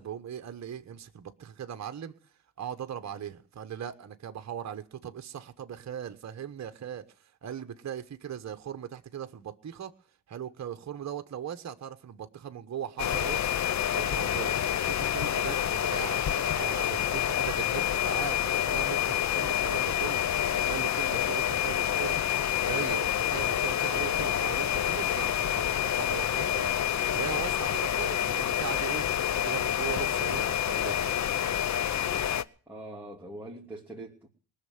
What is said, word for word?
بقوم ايه، قال لي ايه امسك البطيخه كده يا معلم، اقعد اضرب عليها. فقال لي لا انا كده بحور عليك. قلت له طب ايه الصح؟ طب يا خال فهمني يا خال. قال لي بتلاقي فيه كده زي خرم تحت كده في البطيخه، حلو كده الخرم دوت، لو واسع تعرف ان البطيخه من جوه حمرا ايه، دي حاجه بتحب معاك. قال لي كده يا باشا خد الخرم كويس، الخرم ده كده ايه طلع على وشك كده حمرا اهي، هي واسعه بس البتاعه دي ايه تبقى من جوه لسه ايه مخليه. اه طب وقال لي انت اشتريت